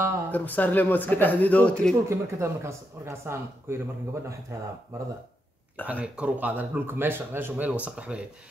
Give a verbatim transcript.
كربسار لما اسكت تحديده تقولك مركز مركز مركزان كوير مركز قبلنا حتى هذا مرضى يعني كرو قاعد دولك ماشي ماشي ميل وسق حبايب